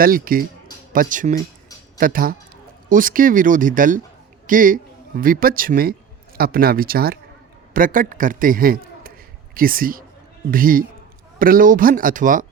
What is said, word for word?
दल के पक्ष में तथा उसके विरोधी दल के विपक्ष में अपना विचार प्रकट करते हैं। किसी भी प्रलोभन अथवा